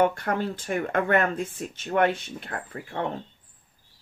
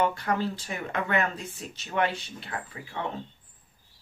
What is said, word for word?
are coming to around this situation, Capricorn.